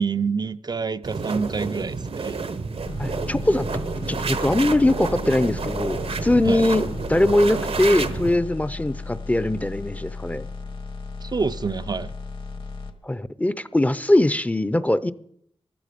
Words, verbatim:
にかいかさんかいぐらいですね。あれ、チョコザってちょっと僕あんまりよく分かってないんですけど、普通に誰もいなくて、とりあえずマシン使ってやるみたいなイメージですかね。そうですね、はい。はいはい。え、結構安いし、なんかい